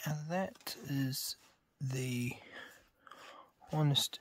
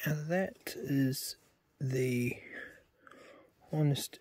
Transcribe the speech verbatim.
And that is the honest